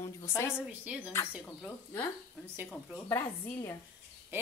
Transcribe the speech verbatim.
De vocês? Qual é o vestido? Onde você comprou? Hã? Onde você comprou? Brasília.